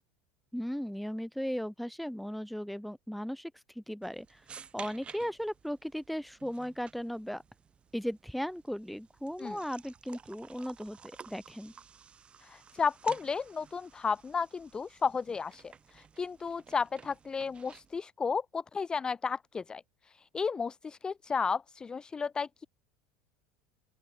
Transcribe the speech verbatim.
হুম, নিয়মিত এই অভ্যাসে মনোযোগ এবং মানসিক স্থিতি বাড়ে। অনেকেই আসলে প্রকৃতিতে সময় কাটানো বা এই যে ধ্যান করলে ঘুম ও হুম। আবেগ কিন্তু উন্নত হতে দেখেন। চাপ কমলে নতুন ভাবনা কিন্তু সহজেই আসে, কিন্তু চাপে থাকলে মস্তিষ্ক কোথায় যেন একটা আটকে যায়। এই মস্তিষ্কের চাপ সৃজনশীলতায় কি?